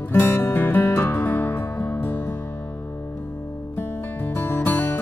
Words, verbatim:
(no speech)